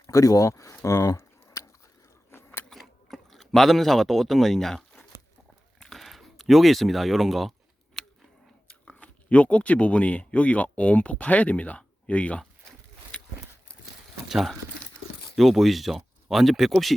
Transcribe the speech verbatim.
그리고 어 맛없는 사과가 또 어떤 거 있냐, 요게 있습니다. 요런 거, 요 꼭지 부분이 여기가 온폭 파야 됩니다. 여기가, 자 요거 보이시죠? 완전 배꼽이